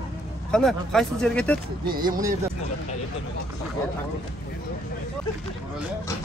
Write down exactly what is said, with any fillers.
Qana, qaysi yerga ketadi? Men muni yerda.